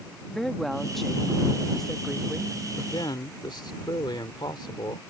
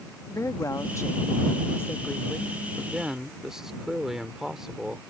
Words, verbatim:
"Very well, Jane," he said briefly. "Again, this is clearly impossible."